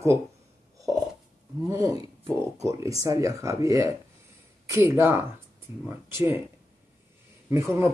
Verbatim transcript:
Oh, muy poco le sale a Javier. Qué lástima, che. Mejor no